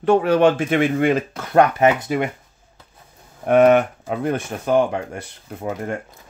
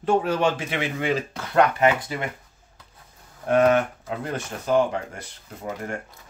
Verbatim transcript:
Don't really want to be doing really crap eggs, do we? Uh, I really should have thought about this before I did it.